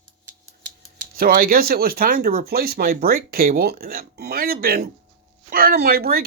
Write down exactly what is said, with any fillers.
So I guess it was time to replace my brake cable, and that might have been part of my brake